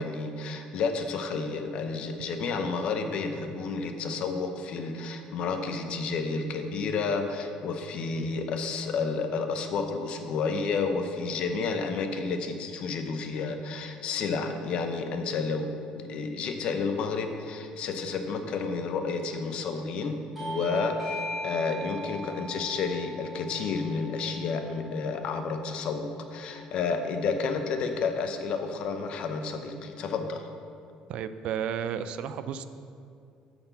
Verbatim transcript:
لا تتخيل. جميع المغاربة يذهبون للتسوق في المراكز التجارية الكبيرة وفي الأسواق الأسبوعية وفي جميع الأماكن التي توجد فيها السلع. يعني أنت لو جئت إلى المغرب ستتمكن من رؤية المصورين ويمكنك أن تشتري الكثير من الأشياء عبر التسوق. إذا كانت لديك أسئلة أخرى مرحبا صديقي، تفضل. طيب الصراحة بص